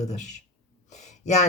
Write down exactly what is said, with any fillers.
Yani